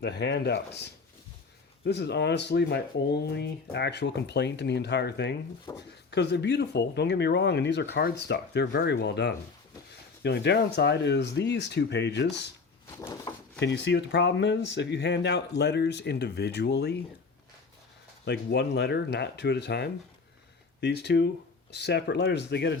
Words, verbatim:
the handouts. This is honestly my only actual complaint in the entire thing, because they're beautiful, don't get me wrong, and these are cardstock. They're very well done. The only downside is these two pages. Can you see what the problem is? If you hand out letters individually, like one letter, not two at a time, these two separate letters, they get a